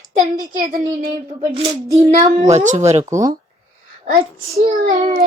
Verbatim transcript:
తండ్రి చేత నియమింపబడిన దినము వచ్చు వరకు వచ్చు